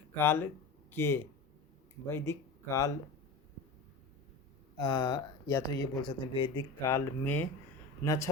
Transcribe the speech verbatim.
काल के, वैदिक काल आ, या तो ये बोल सकते हैं वैदिक काल में नक्षत्र